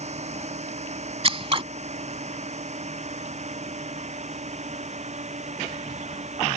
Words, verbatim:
(no speech)